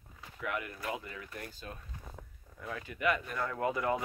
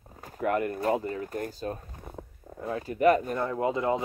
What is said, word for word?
grouted and welded everything. So I did that, and then I welded all the